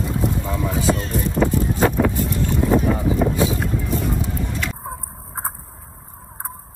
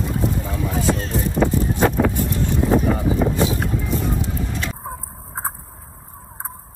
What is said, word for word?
慢收回。